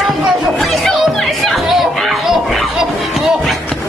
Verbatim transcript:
你说我晚上。